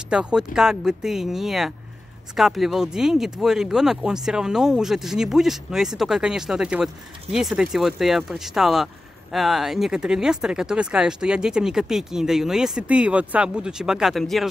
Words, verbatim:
что хоть как бы ты не скапливал деньги, твой ребенок, он все равно уже, ты же не будешь, но если только, конечно, вот эти вот, есть вот эти вот, я прочитала, некоторые инвесторы, которые сказали, что я детям ни копейки не даю. Но если ты, вот сам, будучи богатым, держишь